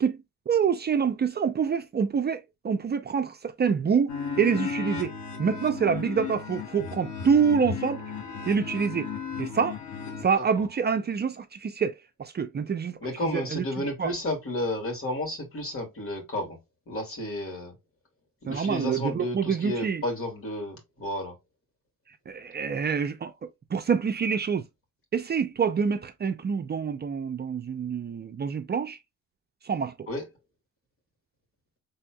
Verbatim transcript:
C'était pas aussi énorme que ça. On pouvait, on pouvait, on pouvait prendre certains bouts et les utiliser. Maintenant, c'est la big data. Il faut, faut prendre tout l'ensemble et l'utiliser. Et ça, ça a abouti à l'intelligence artificielle. Parce que l'intelligence Mais quand même, artificielle, c'est elle devenu n'utilise plus pas. simple. euh, Récemment, c'est plus simple euh, qu'avant. Là, c'est euh, C'est normal, le l'utilisation de développement tout ce des qui est, outils. par exemple, de... Voilà. Euh, je- pour simplifier les choses, essaye, toi, de mettre un clou dans, dans, dans une, dans une planche sans marteau. Oui,